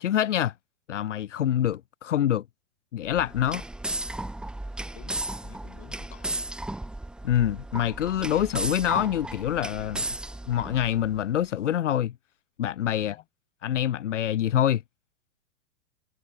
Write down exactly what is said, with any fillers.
Trước hết nha, là mày không được không được ghẻ lạnh nó. Ừ, mày cứ đối xử với nó như kiểu là mọi ngày mình vẫn đối xử với nó thôi. Bạn bè, anh em bạn bè gì thôi.